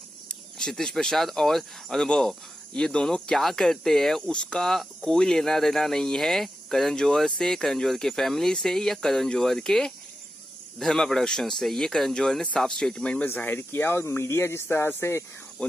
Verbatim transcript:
क्षितिज प्रसाद और अनुभव ये दोनों क्या करते हैं उसका कोई लेना देना नहीं है करण जौहर से, करण जौहर के फैमिली से या करण जौहर के धर्मा प्रोडक्शन से। ये करण जौहर ने साफ स्टेटमेंट में जाहिर किया। और मीडिया जिस तरह से